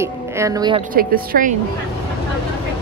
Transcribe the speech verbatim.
And we have to take this train.